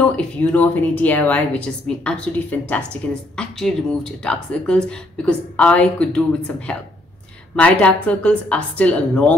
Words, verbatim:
So if you know of any D I Y which has been absolutely fantastic and has actually removed your dark circles, because I could do with some help. My dark circles are still a long